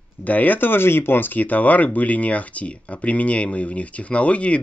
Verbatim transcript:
До этого же японские товары были не ахти, а применяемые в них технологии